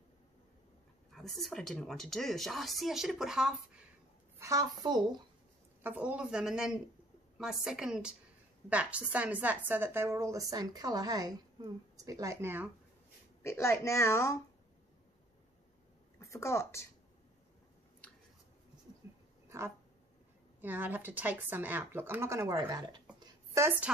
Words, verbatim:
Oh, this is what I didn't want to do. Oh, see, I should have put half, half full of all of them, and then my second batch the same as that, so that they were all the same colour. Hey, hmm, it's a bit late now. A bit late now. I forgot. I, you know, I'd have to take some out. Look, I'm not going to worry about it. First time.